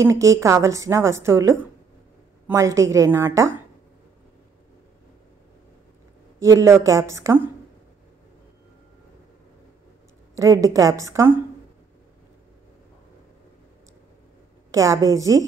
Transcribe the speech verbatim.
దీనికి కావలసిన వస్తువులు మల్టీగ్రెయిన్ ఆటా, yellow capsicum, red capsicum, cabbage,